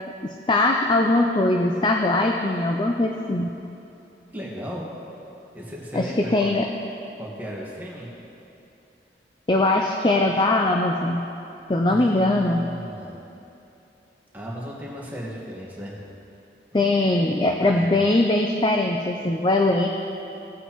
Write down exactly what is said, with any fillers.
Star alguma coisa, Starlight, alguma coisa assim. Que legal. E Você você Acho que lembra qual, tem. qual que era o streaming? Eu acho que era da Amazon. Se eu não me engano. Ah, a Amazon tem uma série diferente, né? Tem. Era bem, bem diferente, assim, o elenco.